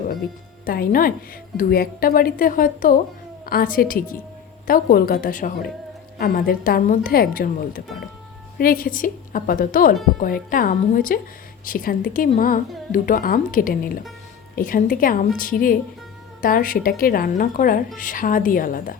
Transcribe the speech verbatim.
স্বাভাবিক, তাই নয়? দু একটা বাড়িতে হয়তো আছে ঠিকই, তাও কলকাতা শহরে। আমাদের তার মধ্যে একজন বলতে পারো। রেখেছি, আপাতত অল্প কয়েকটা আম হয়েছে, সেখান থেকে মা দুটো আম কেটে নিল। এখান থেকে আম ছিঁড়ে তার সেটাকে রান্না করার স্বাদই আলাদা।